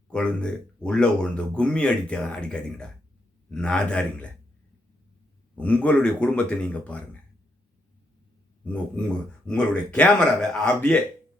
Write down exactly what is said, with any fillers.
கொழுந்து உள்ளே உழுந்து கும்மி அடித்த அடிக்காதீங்கடா நாதாரிங்களே. உங்களுடைய குடும்பத்தை நீங்கள் பாருங்கள். உங்கள் உங்கள் உங்களுடைய கேமராவை அப்படியே